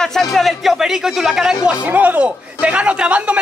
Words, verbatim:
La chancla del tío Perico y tú la cara de Quasimodo. Te gano trabándome